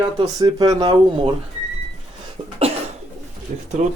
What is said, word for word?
Ja to sypę na umór. Tych trud